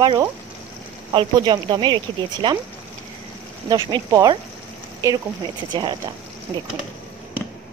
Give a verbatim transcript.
আবারও অল্প দমে রেখে দিয়েছিলাম। দশ মিনিট পর এরকম হয়েছে চেহারাটা, দেখুন।